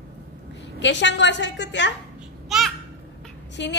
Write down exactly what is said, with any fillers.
Keisha nggak usah ikut ya. Sini